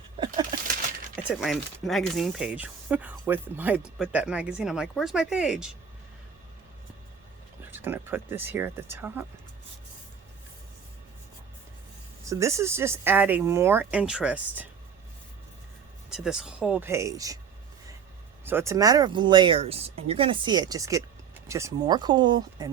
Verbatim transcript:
I took my magazine page with my with that magazine. I'm like, where's my page? I'm just gonna put this here at the top. So this is just adding more interest to this whole page. So it's a matter of layers, and you're gonna see it just get just more cool and